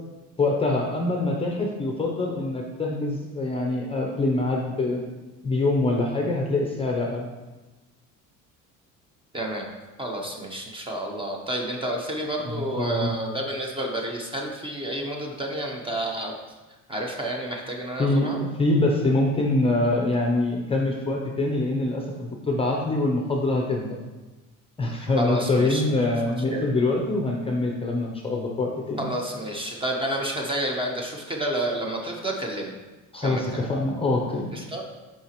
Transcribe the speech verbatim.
في وقتها، أمّا المتاحف يُفضّل إنّك تحجز يعني قبل الميعاد ب بيوم والّا حاجة هتلاقي السعر أقل. تمام، خلاص ماشي إن شاء الله. طيب أنت قُلت لي إن برضه شاء الله. ده بالنسبة لباريس، هل في أي مُدن تانية أنت عارفها يعني محتاج إن أنا في أزورها؟ في بس ممكن يعني نكمّل في وقت تاني، لإن للأسف الدكتور بعت لي والمحاضرة هتبدأ، خلاص فمضطرين ماشي، ما فيش نقفل مشكلة. دلوقتي وهنكمّل كلامنا إن شاء الله في وقت تاني. خلاص ماشي. طيب أنا مش هازعجل بقى، أنت شوف كده ل لمّا تفضى كلمني، نكمّل خلاص كلامنا. اتفقنا، أوكي. قشطة؟